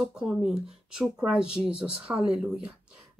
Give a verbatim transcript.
coming through Christ Jesus. Hallelujah.